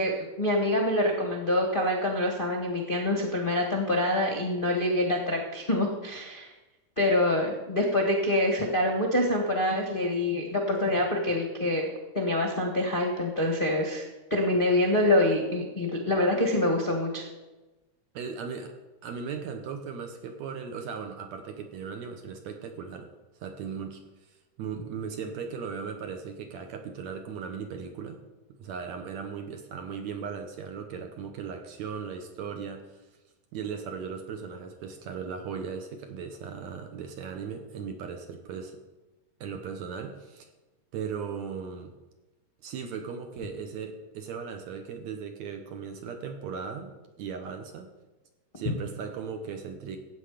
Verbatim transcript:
Eh, mi amiga me lo recomendó cabal cuando lo estaban emitiendo en su primera temporada y no le vi el atractivo. Pero después de que sacaron muchas temporadas le di la oportunidad porque vi que tenía bastante hype, entonces terminé viéndolo y, y- y la verdad que sí me gustó mucho. El- a mí, a mí me encantó, fue más que por el, o sea, bueno, aparte que tiene una animación espectacular, o sea, tiene mucho, mu- me- siempre que lo veo me parece que cada capítulo era como una mini película, o sea, era, era muy, estaba muy bien balanceado lo que era como que la acción, la historia y el desarrollo de los personajes, pues claro, es la joya de ese, ca- de esa, de ese anime, en mi parecer, pues, en lo personal. Pero sí, fue como que ese, ese balance de que desde que comienza la temporada y avanza, siempre está como que centri-